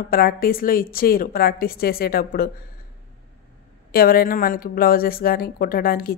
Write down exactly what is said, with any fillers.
ప్రాక్టీస్లో ఇచ్చేయరు. Practice చేసేటప్పుడు ఎవరైనా మనకి బ్లౌజెస్ కానీ కుట్టడానికి